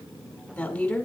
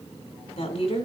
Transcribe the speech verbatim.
that leader.